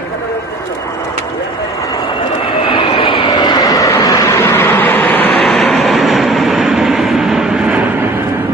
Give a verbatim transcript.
(no speech)